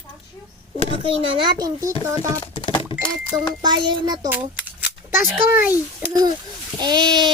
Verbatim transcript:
Ilagay na natin dito. Tapos, etong fire na to. Taas kamay. eh.